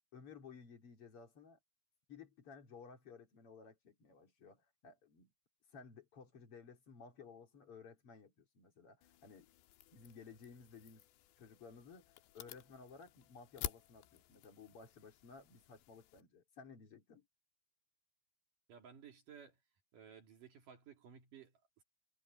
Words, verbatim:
ömür boyu yediği cezasını gidip bir tane coğrafya öğretmeni olarak çekmeye başlıyor. Yani sen de, koskoca devletsin, mafya babasını öğretmen yapıyorsun mesela. Hani bizim geleceğimiz dediğimiz çocuklarınızı öğretmen olarak mafya babasına atıyorsun. Mesela bu başlı başına bir saçmalık bence. Sen ne diyecektin? Ya ben de işte e, dizideki farklı komik bir